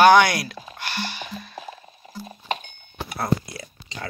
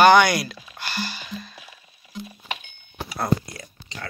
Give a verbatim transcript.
Find. Oh, yeah. Got it.